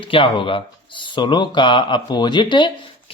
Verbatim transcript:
क्या होगा? सोलह का अपोजिट